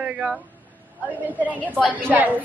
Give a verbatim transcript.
अभी मिलते रहेंगे बहुत